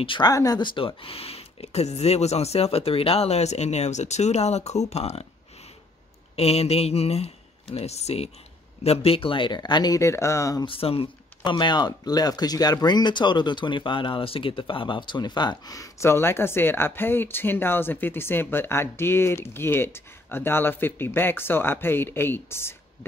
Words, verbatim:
Try another store, because it was on sale for three dollars and there was a two dollar coupon. And then let's see, the big lighter. I needed um some amount left, because you got to bring the total to twenty-five dollars to get the five off twenty-five. So like I said, I paid ten dollars and fifty cents, but I did get a dollar fifty back, so I paid eight